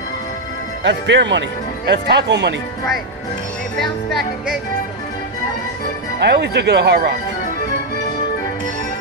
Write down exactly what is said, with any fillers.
That's beer money. That's taco money. Right. They bounced back and gave us some. I always do go to Hard Rock.